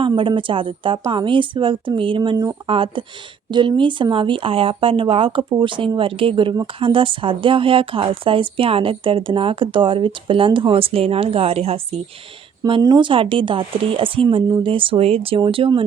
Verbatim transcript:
ਭਾਂਬੜ ਮਚਾ ਦਿੱਤਾ। ਭਾਵੇਂ ਇਸ ਵਕਤ ਮੀਰ ਮਨੂੰ ਆਤ ਜ਼ੁਲਮੀ ਸਮਾਂ ਵੀ ਆਇਆ, ਪਰ ਨਵਾਬ ਕਪੂਰ ਸਿੰਘ ਵਰਗੇ ਗੁਰਮੁਖਾਂ ਦਾ ਸਾਧਿਆ ਹੋਇਆ ਖਾਲਸਾ ਇਸ ਭਿਆਨਕ ਦਰਦਨਾਕ ਦੌਰ ਵਿੱਚ ਬੁਲੰਦ ਹੌਸਲੇ ਨਾਲ ਗਾ ਰਿਹਾ ਸੀ। ਮੰਨੂ ਸਾਡੀ ਦਾਤਰੀ, ਅਸੀਂ ਮੰਨੂ ਦੇ ਸੋਏ, ਜਿਉਂ ਜਿਉਂ